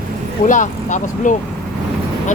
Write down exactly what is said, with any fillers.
pula, tapos blue.